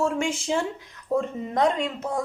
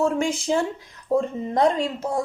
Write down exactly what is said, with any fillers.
information or nerve impulse